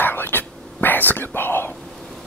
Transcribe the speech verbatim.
college basketball.